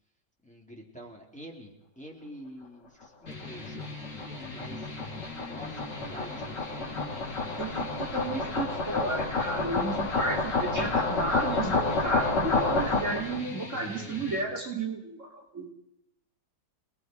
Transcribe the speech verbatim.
Um gritão, né? M, M, esqueci como é que é esse M em português. Nossa, que raiva. Ele tinha acabado de ser tocado, e aí o vocalista mulher assumiu